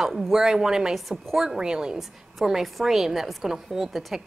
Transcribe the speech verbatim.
where I wanted my support railings for my frame that was going to hold the tic-tac.